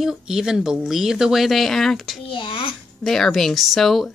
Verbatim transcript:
You even believe the way they act? Yeah. They are being so